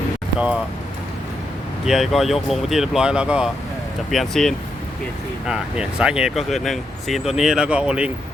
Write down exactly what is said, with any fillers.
ก็เกียร์ก็ยกลงไปที่เรียบร้อยแล้วก็จะเปลี่ยนซีนเปลี่ยนซีนอ่าเนี่ยสาเหตุก็คือหนึ่งซีนตัวนี้แล้วก็โอลิง